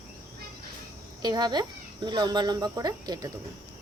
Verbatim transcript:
এভাবে আমি লম্বা লম্বা করে কেটে দেবো।